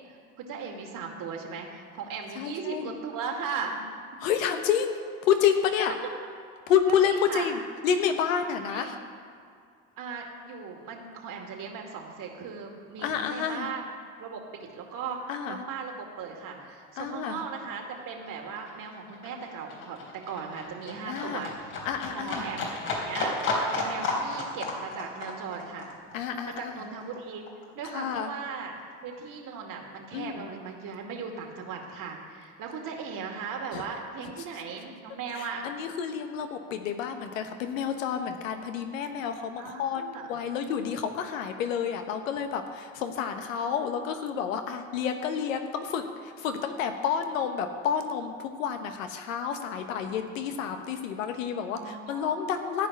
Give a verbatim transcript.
คุณจ้าเอ๋มีสามตัวใช่ไหมของแอมมียี่สิบกว่าตัวค่ะเฮ้ยถามจริงพูดจริงปะเนี่ยพูดพูดเล่นพูดจริงเลี้ยงในบ้านอ่ะนะอ่าอยู่มันของแอมจะเลี้ยงแบบสองเซตคือมีในบ้านระบบปิดแล้วก็นอกบ้านระบบเปิดค่ะส่วนข้างนอกนะคะจะเป็นแบบว่าแมวของคุณแม่แต่เก่าแต่ก่อนอ่ะจะมีห้าตัวของแอมเนี่ยเป็นแมวที่เก็บมาจากแมวจรค่ะมาจากนนทบุรีด้วยความที่ว่าพื้นที่นนท์อ่ะมันแคบเราเลยมาย้ายมาอยู่ต่างจังหวัดค่ะแล้วคุณจะเอ๋นะคะแบบว่าเลี้ยงที่ไหนน้องแมวอ่ะอันนี้คือเลี้ยงระบบปิดในบ้านเหมือนกันค่ะเป็นแมวจรเหมือนกันพอดีแม่แมวเขามาคลอดไว้แล้วอยู่ดีเขาก็หายไปเลยอ่ะเราก็เลยแบบสงสารเขาแล้วก็คือแบบว่าอ่ะเลี้ยงก็เลี้ยงต้องฝึกฝึกตั้งแต่ป้อนนมแบบป้อนนมทุกวันนะคะเช้าสายบ่ายเย็นตีสามตีสี่บางทีแบบว่ามันร้องดังลั่น